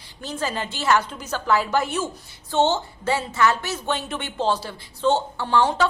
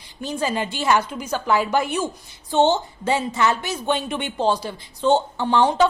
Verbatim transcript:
means energy has to be supplied by you. So the enthalpy is going to be positive. So amount of